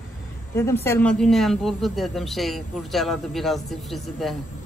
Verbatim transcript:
Dedim Selma Düneyen buldu dedim şey kurcaladı biraz difrizi de.